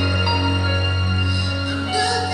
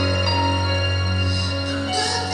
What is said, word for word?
(no speech)